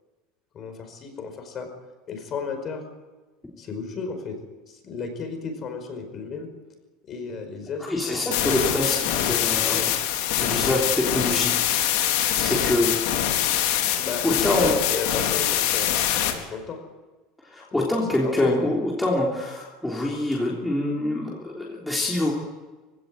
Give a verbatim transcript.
comment faire ci, comment faire ça. Mais le formateur, c'est autre chose en fait. C la qualité de formation n'est pas le même et heu, les Oui, c'est ça, c'est le principe de de l'usage technologique. C'est que bah, autant et attends, attends, attends, attends, on s'entend. autant C'est quelqu'un normal. au autant oui, le mmh, heu, si vous